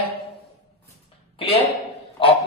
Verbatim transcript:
Clear.